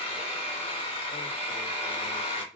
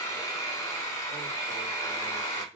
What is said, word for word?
Okay, okay, very good.